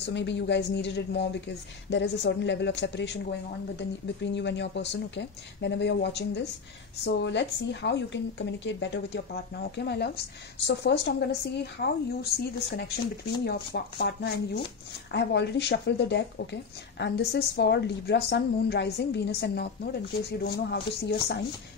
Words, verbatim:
So maybe you guys needed it more because there is a certain level of separation going on within, between you and your person, okay, whenever you're watching this. So let's see how you can communicate better with your partner, okay, my loves. So first I'm going to see how you see this connection between your pa partner and you. I have already shuffled the deck, okay, and this is for Libra, Sun, Moon, Rising, Venus and North Node, in case you don't know how to see your sign.